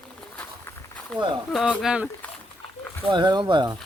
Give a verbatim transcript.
വ്ളോഗാണ്.